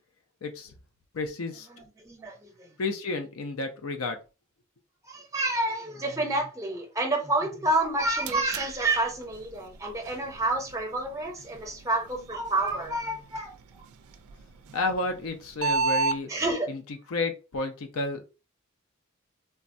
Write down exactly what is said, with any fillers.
It's persist, prescient in that regard. Definitely. And the political machinations are fascinating, and the inner house rivalries and the struggle for power. I've heard it's a very intricate political